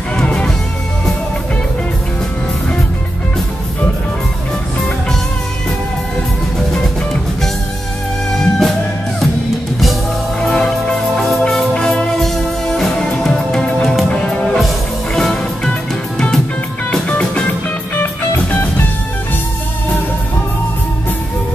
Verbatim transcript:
(no speech)